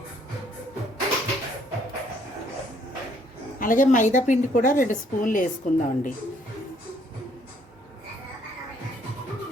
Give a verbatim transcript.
అలాగే మైదా పిండి కూడా రెండు స్పూన్లు వేసుకుందామండి.